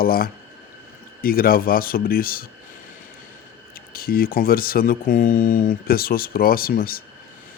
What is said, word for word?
falar e gravar sobre isso, que conversando com pessoas próximas,